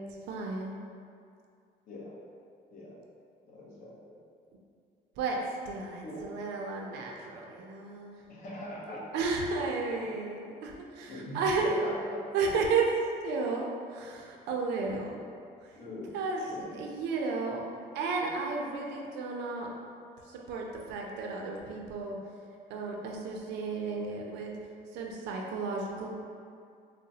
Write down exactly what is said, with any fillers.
It's fine. Yeah. Yeah. No, exactly. But still, it's a little unnatural, you know? I mean, I it's still a little. Uh, Because, yeah. you know, and I really do not support the fact that other people um, associating it with some psychological